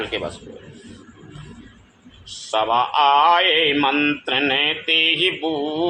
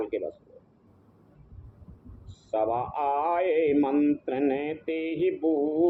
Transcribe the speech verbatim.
के बस सब आए मंत्र ने ते ही बू